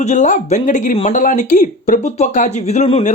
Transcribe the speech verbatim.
జిల్లా వెంకటగిరి మండలానికి ప్రభుత్వ కాజీ విధులను